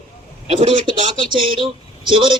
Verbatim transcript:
affidavit దాఖలు చేయడం, చివరి